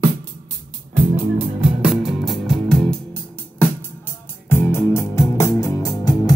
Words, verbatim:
(no speech)